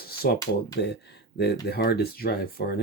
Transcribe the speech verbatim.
swap out the, the, the hardest drive for an